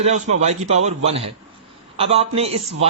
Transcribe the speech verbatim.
उसमें y की power one है। अब आपने इस y